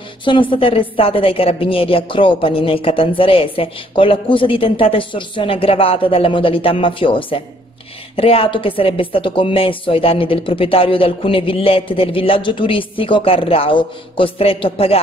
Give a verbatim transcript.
sono state arrestate dai carabinieri a Cropani, nel Catanzarese, con l'accusa di tentata estorsione aggravata dalle modalità mafiose. Reato che sarebbe stato commesso ai danni del proprietario di alcune villette del villaggio turistico Carrao, costretto a pagare